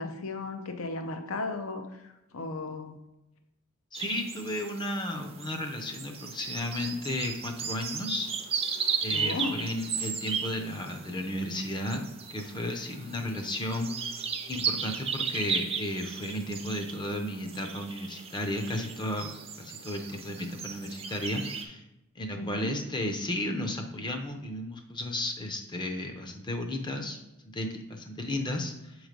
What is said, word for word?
relación que te haya marcado o Sí, tuve una, una relación de aproximadamente cuatro años. Eh, oh, fue en el tiempo de la, de la universidad, que fue sí, una relación importante porque eh, fue en el tiempo de toda mi etapa universitaria, casi, toda, casi todo el tiempo de mi etapa universitaria, en la cual este, sí nos apoyamos, vivimos cosas este, bastante bonitas, bastante, bastante lindas.